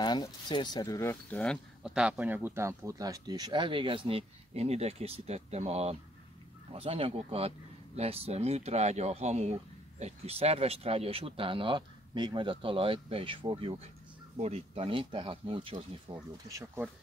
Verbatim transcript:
Célszerű rögtön a tápanyag utánpótlást is elvégezni. Én ide készítettem a, az anyagokat, lesz műtrágya, hamu, egy kis szerves trágya, és utána még majd a talajt be is fogjuk borítani, tehát mulcsozni fogjuk. És akkor